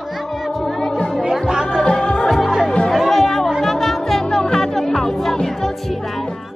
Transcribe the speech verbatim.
对呀，我刚刚在弄，它就跑掉，你就起来了。